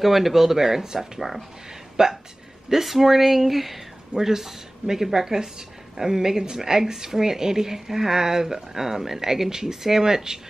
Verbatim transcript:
going to Build-A-Bear and stuff tomorrow. But this morning, we're just making breakfast. I'm making some eggs for me and Andy to have, um, an egg and cheese sandwich.